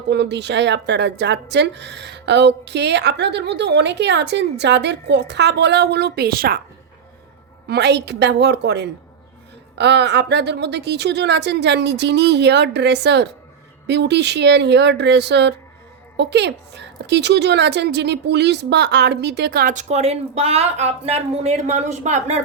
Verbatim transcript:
কোনো দিশায় আপনারা যাচ্ছেন। ওকে, আপনাদের মধ্যে অনেকে আছেন যাদের কথা বলা হলো পেশা, মাইক ব্যবহার করেন। আপনাদের মধ্যে কিছুজন আছেন যাননি যিনি hair dresser, beautician, hair dresser. ওকে, কিছুজন আছেন যিনি পুলিশ বা আর্মিতে কাজ করেন, বা আপনার মনের মানুষ বা আপনার